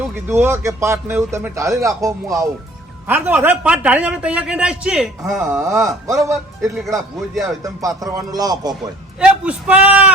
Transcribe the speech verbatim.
શું કીધું કે પાઠ ને એવું તમે ટાળી રાખો, હું આવું. હા તો હવે પાઠ ઢાળીને આપણે તૈયાર કરીને રાખીએ. હા બરોબર. એટલે કડા ભૂજ આવે તમે પાથરવાનું લાવો કોક હોય. એ પુષ્પા